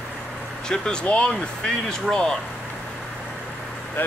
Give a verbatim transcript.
Chip is long, the feed is wrong.